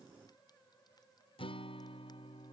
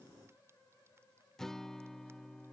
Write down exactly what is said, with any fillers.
(no speech)